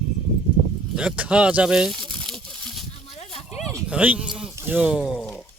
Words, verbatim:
দেখা যাবে।